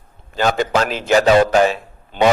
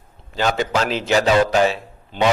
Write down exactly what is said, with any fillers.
जहाँ पे पानी ज्यादा होता है,